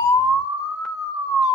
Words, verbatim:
(no speech)